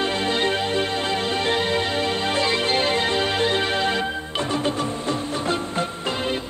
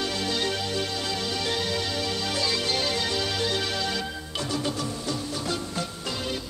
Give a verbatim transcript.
(no speech)